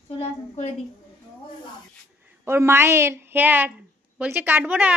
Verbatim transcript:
চলে আসুন করে দিই। ওর মায়ের হেয়ার বলছে কাটবো না।